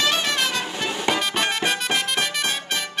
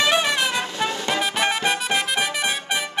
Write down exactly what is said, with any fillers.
(no speech)